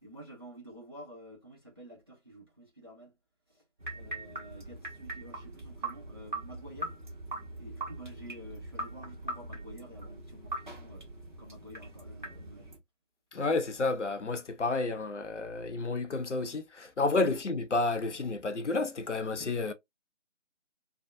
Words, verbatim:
Et moi j'avais envie de revoir, euh, comment il s'appelle l'acteur qui joue le premier Spider-Man, euh, celui qui, oh, je sais plus son prénom, euh, Maguire. Et du coup, ben, j'ai, euh, je suis allé voir juste pour voir Maguire et avoir un petit moment euh, quand Maguire apparaît dans le doublage. Ouais, c'est ça, bah, moi c'était pareil, hein. euh, ils m'ont eu comme ça aussi. Mais en vrai, le film est pas, le film est pas dégueulasse, c'était quand même assez... Euh...